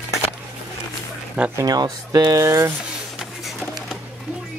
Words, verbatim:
Nothing else there.